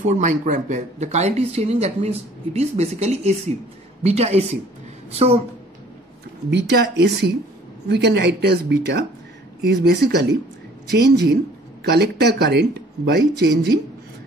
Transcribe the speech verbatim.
four microampere. The current is changing, that means it is basically A C, beta A C. So beta A C, we can write as beta is basically change in collector current by change in